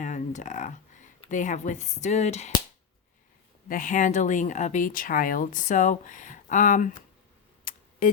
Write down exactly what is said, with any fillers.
and uh, they have withstood the handling of a child. So um, it